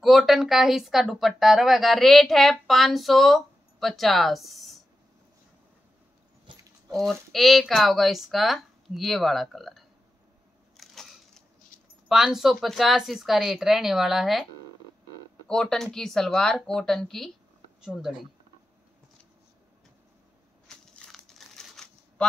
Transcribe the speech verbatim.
Cotton का ही इसका दुपट्टा रहेगा। रेट है पाँच सौ पचास। और एक आओगा इसका ये वाला कलर, पाँच सौ पचास इसका रेट रहने वाला है। कॉटन की सलवार, कॉटन की चुंदड़ी।